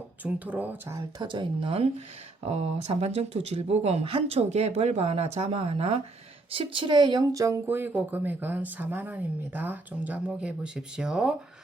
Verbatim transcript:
중토로 잘 터져 있는 어, 삼반정투 질부금 한 촉에 벌바 하나 자마 하나 십칠 회 영 점 구이고 금액은 사만 원입니다. 종자목 해보십시오.